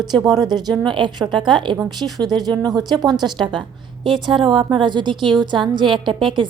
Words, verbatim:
হচ্ছে বড়দের জন্য একশো টাকা এবং শিশুদের জন্য হচ্ছে পঞ্চাশ টাকা। এছাড়াও আপনারা যদি কেউ চান যে একটা প্যাকেজ